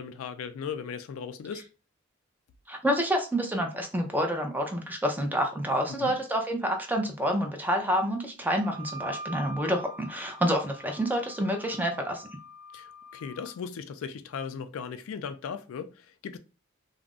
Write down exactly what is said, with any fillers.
mit Hagel, ne, wenn man jetzt schon draußen ist. Na, sichersten bist du in einem festen Gebäude oder im Auto mit geschlossenem Dach. Und draußen Mhm. solltest du auf jeden Fall Abstand zu Bäumen und Metall haben und dich klein machen, zum Beispiel in einer Mulde hocken. Und so offene Flächen solltest du möglichst schnell verlassen. Okay, das wusste ich tatsächlich teilweise noch gar nicht. Vielen Dank dafür. Gibt es